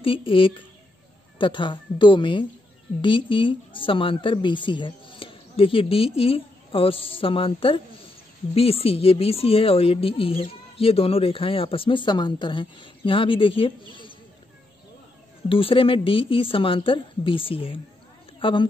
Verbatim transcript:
एक तथा दो में डी ई समांतर बी सी है। देखिए डी ई और समांतर बी सी, ये बी सी है और ये डी ई है, ये दोनों रेखाएं आपस में समांतर हैं। यहाँ भी देखिए दूसरे में डी ई समांतर बी सी है। अब हम